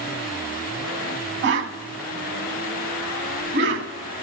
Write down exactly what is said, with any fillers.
(no speech)